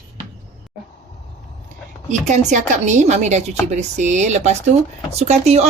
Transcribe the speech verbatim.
Ikan siakap ni Mami dah cuci bersih. Lepas tu sukati you all